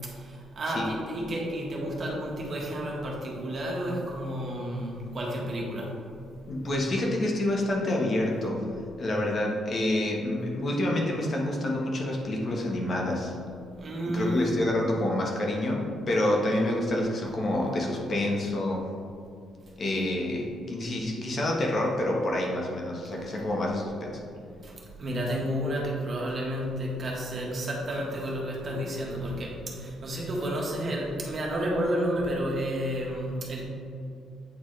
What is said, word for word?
Ah, Sí. ¿y, qué, ¿y te gusta algún tipo de género en particular o es como cualquier película? Pues fíjate que estoy bastante abierto, la verdad. Eh, m- últimamente me están gustando mucho las películas animadas. Creo que le estoy Mm, agarrando como más cariño, pero también me gustan las que son como de suspenso. Eh, qui- sí, quizá no terror, pero por ahí más o menos. O sea, que sean como más de suspenso. Mira, tengo una que probablemente case exactamente con lo que estás diciendo, porque no sé si tú conoces el. Mira, no recuerdo el nombre, pero eh, el